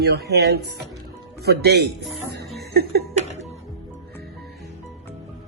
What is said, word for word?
your hands for days.